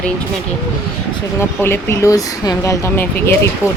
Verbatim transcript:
arrangement है so पोले pillows घालता मैं फिगे रिपोर्ट